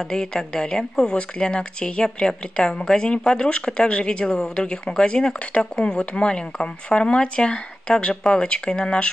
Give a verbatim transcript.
да и так далее. Такой воск для ногтей я приобретаю в магазине «Подружка». Также видела его в других магазинах в таком вот маленьком формате. Также палочкой наношу